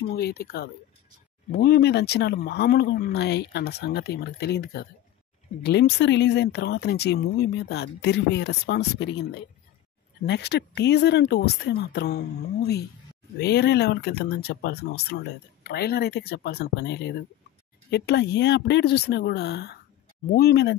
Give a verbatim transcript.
Movie అయితే కాదు. Movie మీద అంచనాలు మామూలుగా ఉన్నాయి అన్న సంగతి మనకు తెలియదు కాదు. గ్లిమ్స్ రిలీజ్ అయిన తర్వాత నుంచి ఈ మూవీ మీద అదిరిపోయే రెస్పాన్స్ పెరిగింది. నెక్స్ట్ టీజర్ అంటూ వస్తే మాత్రం మూవీ వేరే లెవెల్కి వెళ్తుందని చెప్పాల్సిన అవసరం లేదు. ట్రైలర్ అయితే చెప్పాల్సిన పనే లేదు. ఇట్లా ఏ అప్డేట్ చూసినా కూడా మూవీ మీద